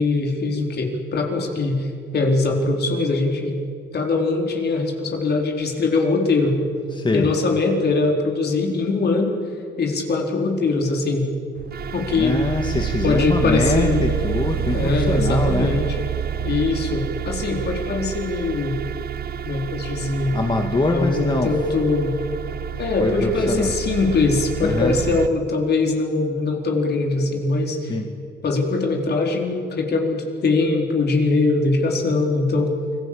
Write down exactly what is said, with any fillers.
e fez o quê? Para conseguir realizar produções, a gente, cada um tinha a responsabilidade de escrever um roteiro. E a Sei. nossa meta era produzir em um ano esses quatro roteiros, assim, o que Ah, vocês fizeram pode uma meta parecer, e tudo, bem é, profissional, né? exatamente, isso, assim, pode parecer meio, como é que eu posso dizer, Amador, mas algo não. tanto, é, Foi pode parecer profissional. simples, pode Aham, parecer algo talvez não, não tão grande assim, mas sim. fazer um curta-metragem requer muito tempo, dinheiro, dedicação. Então,